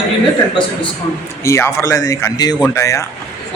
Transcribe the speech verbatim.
Ten percent discount. ఈ ఆఫర్లు అనేది కంటిన్యూగా ఉంటాయా?